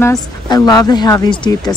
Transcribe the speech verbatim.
I love they have these deep